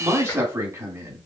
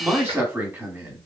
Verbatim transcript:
my suffering come in?